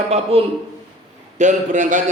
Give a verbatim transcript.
apapun dan berangkatnya